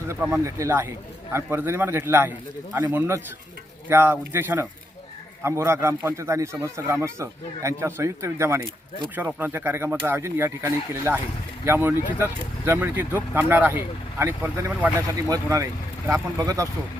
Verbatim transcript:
प्रमाण घेतलेलं आहे आणि पर्जन्यमान घेतलं आहे आणि म्हणूनच त्या उद्देशानं आंबोरा ग्रामपंचायत आणि समस्त ग्रामस्थ यांच्या संयुक्त विद्यमाने वृक्षारोपणाच्या कार्यक्रमाचं आयोजन या ठिकाणी केलेलं आहे। यामुळे निश्चितच जमिनीची धूप थांबणार आहे आणि पर्जन्यमान वाढण्यासाठी मदत होणार आहे। तर आपण बघत असतो